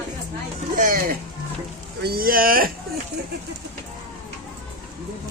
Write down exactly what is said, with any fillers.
Yeah. Yeah.